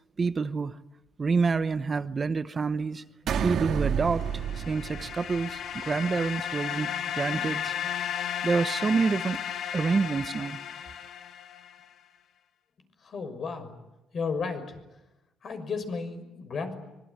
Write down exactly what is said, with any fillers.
people who remarry and have blended families, people who adopt, same sex couples, grandparents raising grandkids. There are so many different arrangements now. Oh wow, you're right. I guess my grand